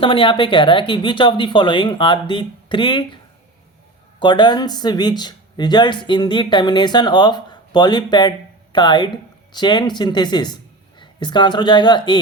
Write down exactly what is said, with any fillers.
Number यहाँ पे कह रहा है कि which of the following are the three codons which results in the termination of polypeptide chain synthesis। इसका आंसर हो जाएगा ए